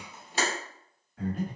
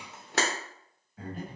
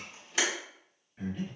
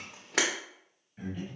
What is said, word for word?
(no speech)